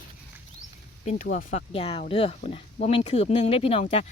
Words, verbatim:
เป็นถั่วฝักยาวเด้อคุณนะบ่แม่นคืบหนึ่งได้พี่น้องจ้ะ